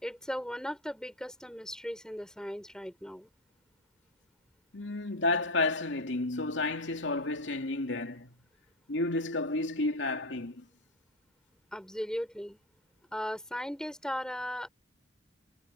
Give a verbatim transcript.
It's a, one of the biggest mysteries in the science right now. Hmm, that's fascinating. So science is always changing then. New discoveries keep happening. Absolutely. Uh, scientists are uh,